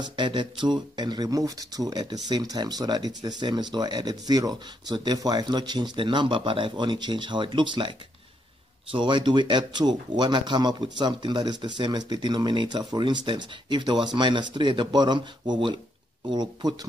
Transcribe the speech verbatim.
added two and removed two at the same time, so that it's the same as though I added zero. So therefore I have not changed the number, but I've only changed how it looks like. So why do we add two? We want to come up with something that is the same as the denominator. For instance, if there was minus three at the bottom, we will, we will put